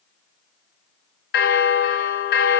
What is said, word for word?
(no speech)